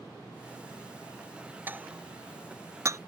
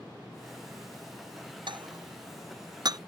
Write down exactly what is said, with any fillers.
(no speech)